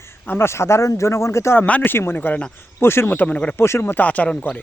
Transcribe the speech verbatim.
আমরা সাধারণ জনগণকে তো আর মানুষই মনে করে না, পশুর মতো মনে করে, পশুর মতো আচরণ করে।